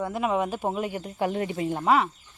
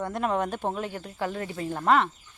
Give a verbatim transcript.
வந்து நம்ம வந்து பொங்கல் வைக்கிறதுக்கு கல் ரெடி பண்ணிடலாமா?